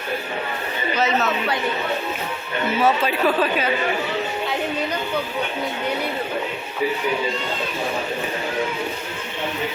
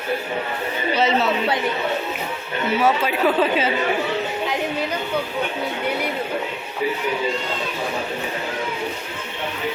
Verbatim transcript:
వాళ్ళ మమ్మీ మోపడి అది మినపప్పు మీకు తెలీదు.